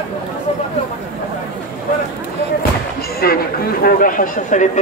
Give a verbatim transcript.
一斉に空砲が発射されて